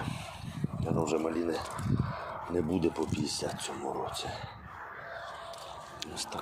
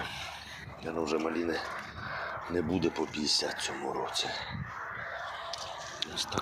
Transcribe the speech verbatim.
Воно вже маліни не буде по п'ятдесят в цьому році. Ось так